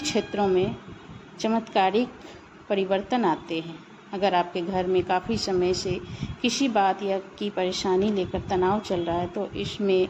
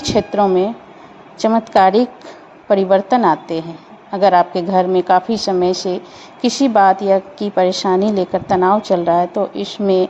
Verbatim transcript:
क्षेत्रों में चमत्कारिक परिवर्तन आते हैं। अगर आपके घर में काफ़ी समय से किसी बात या की परेशानी लेकर तनाव चल रहा है तो इसमें